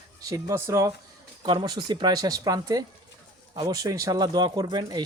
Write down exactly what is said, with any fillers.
শীতবস্ত্র কর্মসূচি প্রায় শেষ প্রান্তে। অবশ্যই ইনশাল্লাহ দোয়া করবেন এই